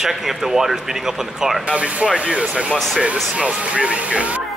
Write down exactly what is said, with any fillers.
checking if the water is beating up on the car. Now before I do this, I must say this smells really good.